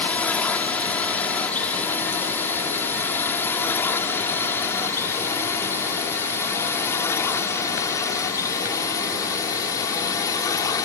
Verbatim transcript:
(no speech)